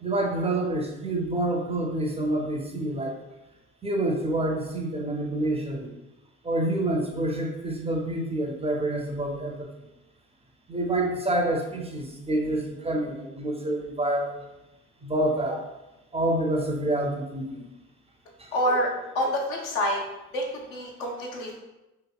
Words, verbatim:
They might develop a skewed moral code based on what they see, like humans reward deceit and manipulation, or humans worship physical beauty and cleverness above empathy. They might decide our species is dangerously cunning and emotionally vi- volatile, all because of reality T V. Or on the flip side, they could be completely